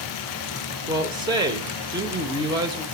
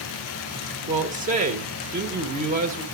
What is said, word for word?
Well, say, didn't you realize